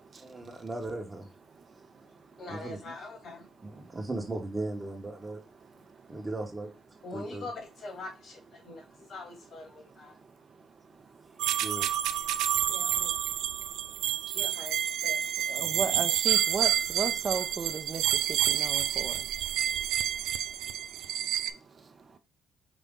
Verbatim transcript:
Mm, not every time. Not every time. Okay. I'm finna smoke again then about that. And get off like. Well, when you go back to rocket ship, let me know, because it's always fun when you uh, yeah. Yeah. Yeah, right. Uh, what, uh, Sheik, what, what soul food is Mississippi known for?